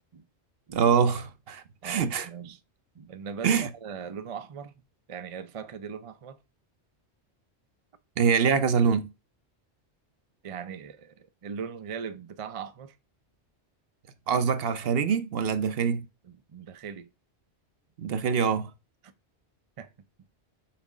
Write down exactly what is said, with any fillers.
اه. ماشي ماشي. النبات ده لونه احمر، يعني الفاكهة دي لونها احمر؟ هي ليها كذا لون. يعني اللون الغالب بتاعها احمر؟ قصدك على الخارجي ولا الداخلي؟ داخلي. الداخلي اه.